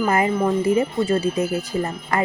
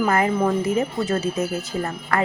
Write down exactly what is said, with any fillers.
মায়ের মন্দিরে পুজো দিতে গেছিলাম। আর